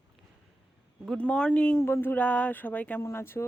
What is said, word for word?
Good morning বন্ধুরা, সবাই কেমন আছো?